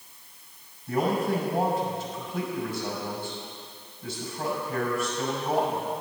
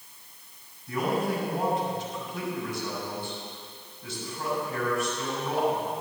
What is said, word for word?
The only thing wanting to complete the resemblance is the front pair of stone rotten.